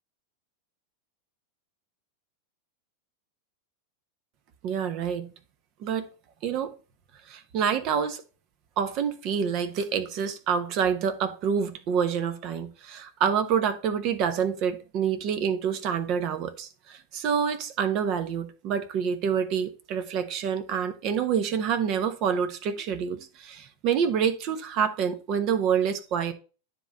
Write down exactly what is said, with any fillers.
Yeah, right. But you know, night owls often feel like they exist outside the approved version of time. Our productivity doesn't fit neatly into standard hours. So it's undervalued, but creativity, reflection, and innovation have never followed strict schedules. Many breakthroughs happen when the world is quiet.